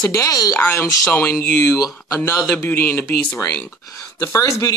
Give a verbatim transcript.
Today, I am showing you another Beauty and the Beast ring. The first Beauty